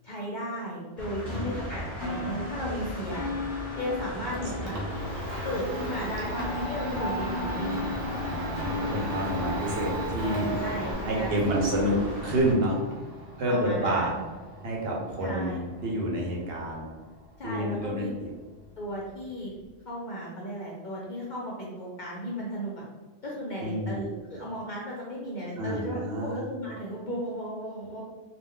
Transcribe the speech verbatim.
ใช้ได้โดยที่ไม่ได้แปะแปรงถ้าเรามีเสียงเนี่ยสามารถที่จะเปิดขึ้นมาได้ว่าที่เราอยู่ในนี้เป็นความพิเศษที่ให้เกมมันสนุกขึ้นเนาะเพิ่มบทบาทให้กับคนที่อยู่ในเหตุการณ์ใช่แล้วก็มีตัวที่เข้ามาเขาเรียกอะไรตัวที่เข้ามาเป็นตัวกลางที่มันสนุกอะก็คือ narrator คือ Among Us มันจะไม่มี narrator ใช่ไหมทุกคนก็คือมาถึงก็